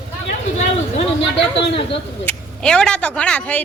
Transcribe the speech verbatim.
એવડા તો ઘણા થઈ